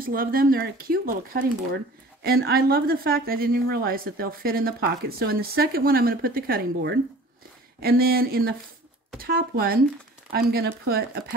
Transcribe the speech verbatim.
love them. They're a cute little cutting board. And I love the fact I didn't even realize that they'll fit in the pocket. So in the second one, I'm going to put the cutting board. And then in the top one, I'm going to put a